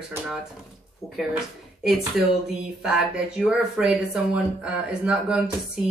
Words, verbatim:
or not, who cares? It's still the fact that you are afraid that someone uh, is not going to see